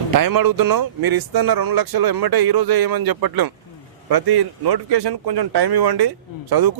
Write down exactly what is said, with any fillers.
Time అడుగుతున్నాం, మీరు ఇస్తున్న రెండు లక్షలు ఎమ్మటే ఈ రోజే ఏమని చెప్పట్లేం. ప్రతి నోటిఫికేషన్ కొంచెం టైం ఇవ్వండి, చదువుకు